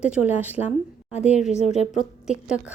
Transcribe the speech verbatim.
চলে আসলাম। আমাদের রিসোর্টের প্রত্যেকটা